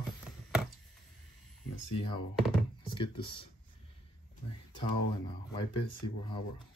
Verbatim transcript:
I'm gonna see how, let's get this towel and uh, wipe it, see how we're,